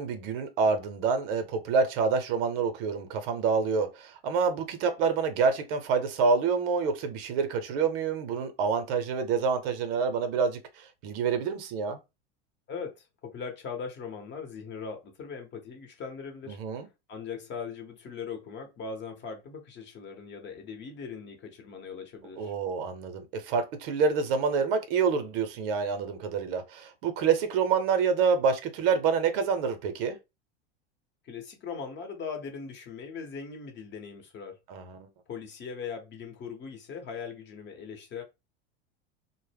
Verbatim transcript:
Bir günün ardından, eee, popüler çağdaş romanlar okuyorum, kafam dağılıyor. Ama bu kitaplar bana gerçekten fayda sağlıyor mu yoksa bir şeyleri kaçırıyor muyum? Bunun avantajları ve dezavantajları neler? Bana birazcık bilgi verebilir misin ya? Evet, popüler çağdaş romanlar zihni rahatlatır ve empatiyi Hı güçlendirebilir. hı. Ancak sadece bu türleri okumak bazen farklı bakış açılarını ya da edebi derinliği kaçırmana yol açabilir. O, anladım. E, farklı türlere de zaman ayırmak iyi olur diyorsun yani anladığım kadarıyla. Bu klasik romanlar ya da başka türler bana ne kazandırır peki? Klasik romanlar daha derin düşünmeyi ve zengin bir dil deneyimi sunar. A! Polisiye veya bilim kurgu ise hayal gücünü ve eleştirel